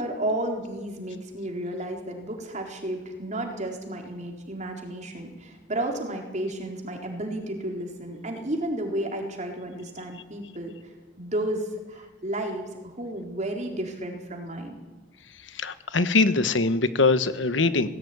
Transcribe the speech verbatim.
All these makes me realize that books have shaped not just my image imagination, but also my patience, my ability to listen, and even the way I try to understand people, those lives who very different from mine. I feel the same because uh, reading